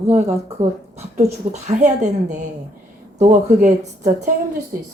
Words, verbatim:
우성이가 그거 밥도 주고 다 해야 되는데 너가 그게 진짜 책임질 수 있어?